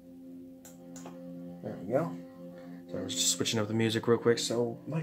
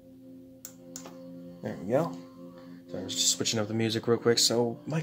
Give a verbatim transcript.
There we go. So I was just switching up the music real quick. So my